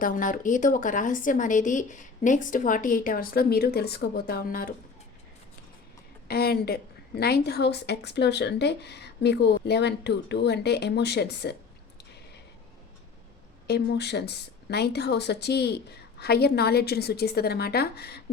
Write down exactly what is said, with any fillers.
ఉన్నారు. ఏదో ఒక రహస్యం అనేది నెక్స్ట్ ఫార్టీ ఎయిట్ అవర్స్లో మీరు తెలుసుకోబోతూ ఉన్నారు. అండ్ నైన్త్ హౌస్ ఎక్స్ప్లోషన్ అంటే మీకు లెవెన్ టూ టూ అంటే ఎమోషన్స్ ఎమోషన్స్ నైన్త్ హౌస్ వచ్చి హయ్యర్ నాలెడ్జ్ని సూచిస్తుంది అనమాట.